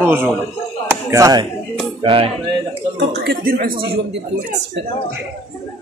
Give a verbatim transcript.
رجوله كاي كاي كدير مع الاستجواب ديالك واحد السبب